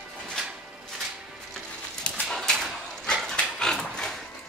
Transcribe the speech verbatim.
(no speech)